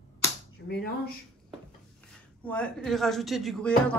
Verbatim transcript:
Je mélange. Ouais, j'ai rajouté du gruyère dans